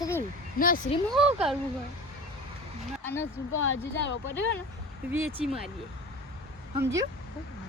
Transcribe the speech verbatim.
નસરીમાં શું કરવું હોય આ નસરી તો આજે ચાલો પડ્યો ને વેચી મારીએ સમજ્યું